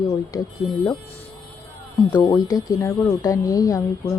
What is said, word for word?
ওইটা কিনলো। তো ওইটা কেনার পর ওটা নিয়েই আমি পুরো